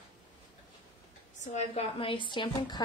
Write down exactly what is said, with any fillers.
So I've got my Stampin' Cup